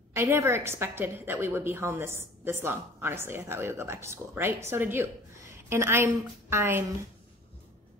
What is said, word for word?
I never expected that we would be home this this long. Honestly, I thought we would go back to school, right? So did you. And I'm I'm